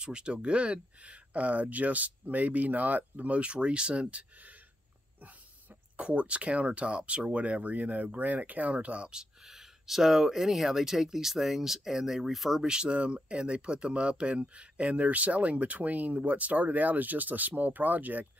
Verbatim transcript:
were still good, uh, just maybe not the most recent quartz countertops or whatever, you know, granite countertops. So anyhow, they take these things and they refurbish them and they put them up, and, and they're selling between what started out as just a small project